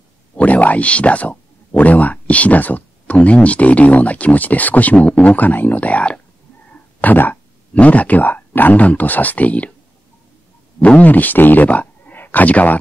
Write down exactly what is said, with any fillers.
俺は石だぞ、俺は石だぞ、と念じているような気持ちで少しも動かないのである。ただ、目だけは乱々とさせている。ぼんやりしていれば、梶川